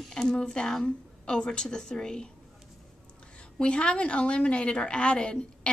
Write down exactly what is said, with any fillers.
and move them over to the three. We haven't eliminated or added